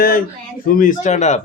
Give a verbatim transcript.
তুমি stand up.